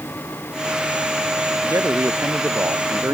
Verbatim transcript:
Together we attended the ball and very